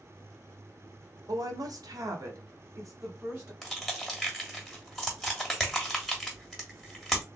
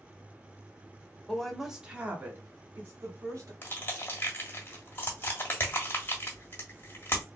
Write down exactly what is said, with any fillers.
Oh, I must have it. It's the first...